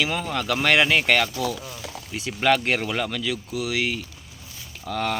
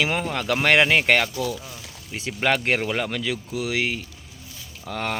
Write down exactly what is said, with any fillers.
mo, uh, gamay ra ni kay ako busy vlogger, wala man jud koy uh,